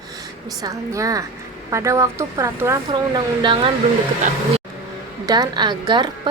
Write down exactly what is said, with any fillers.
Misalnya, pada waktu peraturan perundang-undangan belum diketahui dan agar